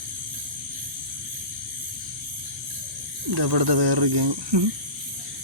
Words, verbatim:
ഇതവിടുത്തെ വേറൊരു ഗ്യാങ്.